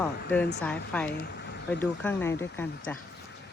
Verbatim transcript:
เดินสายไฟไปดูข้างในด้วยกันจ้ะ